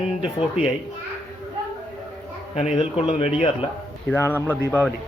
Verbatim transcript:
forty-eight. ഞാൻ ഇതിൽ കൊള്ളൊന്നും മേടിക്കാറില്ല. ഇതാണ് നമ്മളെ ദീപാവലി.